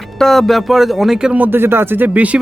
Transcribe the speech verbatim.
একটা ব্যাপার অনেকের মধ্যে যেটা আছে যে বেশি